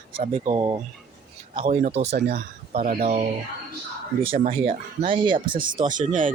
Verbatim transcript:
Sabi ko, ako inutusan niya para daw hindi siya mahiya. Nahihiya pa sa sitwasyon niya eh.